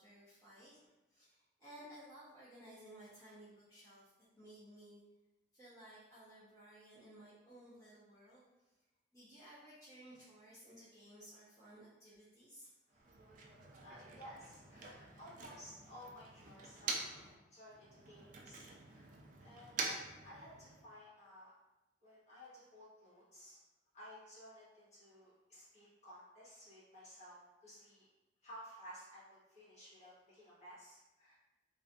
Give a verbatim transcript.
chapter five. And I love organizing my tiny bookshelf. It made me feel like a librarian in my own little world. Did you ever turn chores into games or fun activities? Uh, yes, almost all my chores are turned into games. And I had to find uh, when I had to fold clothes, I turned it into speed contests with myself to see how fast I could finish without making a mess.